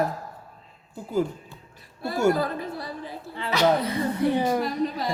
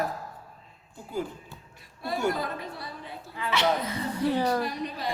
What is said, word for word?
কুকুর কুকুর